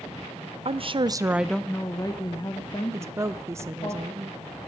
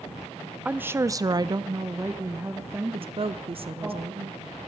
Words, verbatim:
I'm sure, sir, I don't know rightly how to think. It's both, he said, isn't it?